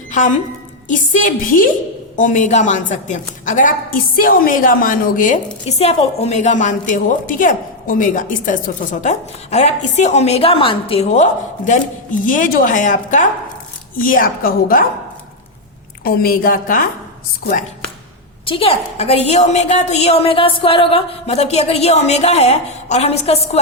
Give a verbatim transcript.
हम इसे भी ओमेगा मान सकते हैं। अगर आप इसे ओमेगा मानोगे, इसे आप ओमेगा मानते हो, ठीक है, ओमेगा इस तरह से होता है। अगर आप इसे ओमेगा मानते हो देन ये जो है आपका, ये आपका होगा ओमेगा का स्क्वायर, ठीक है। अगर ये ओमेगा तो ये ओमेगा स्क्वायर होगा, मतलब कि अगर ये ओमेगा है और हम इसका स्क्वायर